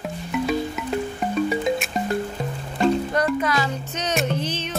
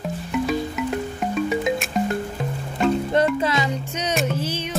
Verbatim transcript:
Welcome to E U.